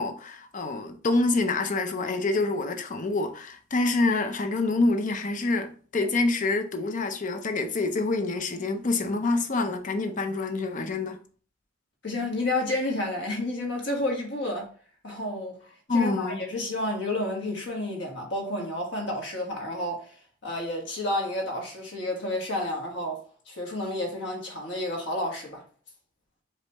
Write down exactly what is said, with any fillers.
呃东西拿出来说，哎，这就是我的成果。但是反正努努力还是得坚持读下去啊，再给自己最后一年时间，不行的话算了，赶紧搬砖去吧，真的。不行，你一定要坚持下来，你已经到最后一步了。然后这边的话也嗯，是希望你这个论文可以顺利一点吧，包括你要换导师的话，然后呃也祈祷你的导师是一个特别善良，然后学术能力也非常强的一个好老师吧。